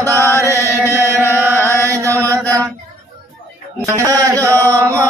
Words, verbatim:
Tare nerai jawatan nangga jomo